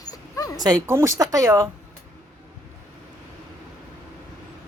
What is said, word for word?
Say, kumusta kayo?